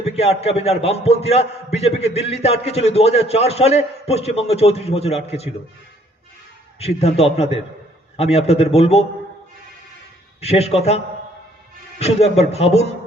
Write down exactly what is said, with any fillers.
বিজেপিকে আটকাবেন। আর বামপন্থীরা বিজেপিকে দিল্লিতে আটকে ছিল, দু হাজার চার সালে পশ্চিমবঙ্গ চৌত্রিশ বছর আটকে ছিল। সিদ্ধান্ত আপনাদের। আমি আপনাদের বলবো, শেষ কথা, শুধু একবার ভাবুন।